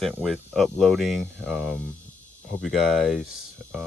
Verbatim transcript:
consistent with uploading. Um, hope you guys uh,